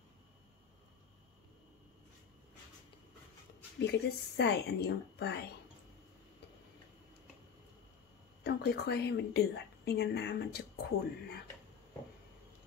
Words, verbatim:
บีก็จะใส่อันนี้ลงไปต้องค่อยๆให้มันเดือดไม่งั้นน้ำมันจะขุ่นนะ